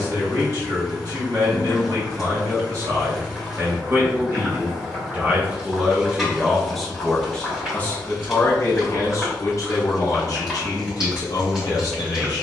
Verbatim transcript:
They reached her, the two men nimbly climbed up the side, and Quentin Beaton dived below to the office quarters. The target against which they were launched achieved its own destination.